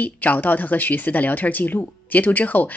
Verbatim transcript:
找到他和许思的聊天记录，截图之后